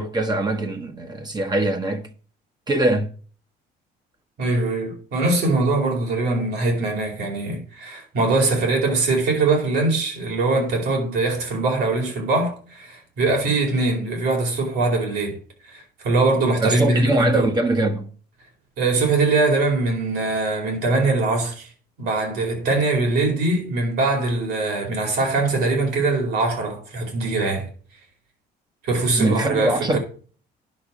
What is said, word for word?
نروح كذا أماكن آه، سياحية هناك كده يعني. ايوه ايوه، ونفس الموضوع برضو تقريبا ناحيتنا هناك يعني. موضوع السفرية ده، بس هي الفكرة بقى في اللانش اللي هو انت تقعد يخت في البحر او لانش في البحر. بيبقى فيه اتنين، بيبقى فيه واحدة الصبح وواحدة بالليل. فاللي هو برضه محتارين الصبح بين دي موعدها من الاتنين. كام لكام؟ آه، الصبح دي اللي هي تقريبا من آه، من تمانية للعصر. بعد التانية بالليل دي من بعد ال آه، من على الساعة خمسة تقريبا كده لعشرة، في الحدود دي كده يعني. تبقى في وسط من البحر خمسة بقى ل عشرة. فكرة.